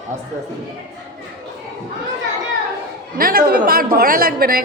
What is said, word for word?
আস্তে আস্তে না না তুমি পা ধরা লাগবে না।